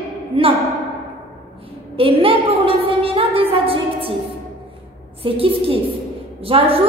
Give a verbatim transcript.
Non. Et même pour le féminin des adjectifs, c'est kiff kiff. J'ajoute